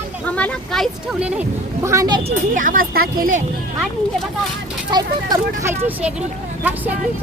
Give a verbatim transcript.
आम्हाला काहीच ठेवले नाही. भांड्याची ही अवस्था केले आणि हे बघा स्वयंपाक करून खायची शेगडी. ह्या शेगडी